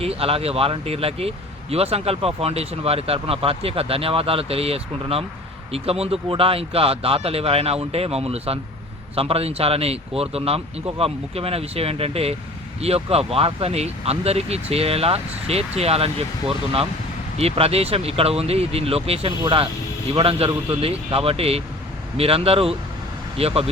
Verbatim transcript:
అలాగే వాలంటీర్లకి యువ సంకల్ప ఫౌండేషన్ వారి తరపున ప్రత్యేక ధన్యవాదాలు తెలియజేసుకుంటున్నాం. ఇక ముందు కూడా ఇంకా దాతలు ఎవరైనా ఉంటే మమ్మల్ని సం సంప్రదించాలని కోరుతున్నాం. ఇంకొక ముఖ్యమైన విషయం ఏంటంటే ఈ యొక్క వార్తని అందరికీ చేరేలా షేర్ చేయాలని చెప్పి కోరుతున్నాం. ఈ ప్రదేశం ఇక్కడ ఉంది, దీని లొకేషన్ కూడా ఇవ్వడం జరుగుతుంది. కాబట్టి మీరందరూ ఈ యొక్క